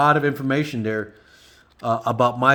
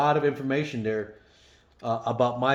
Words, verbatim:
A lot of information there uh, about my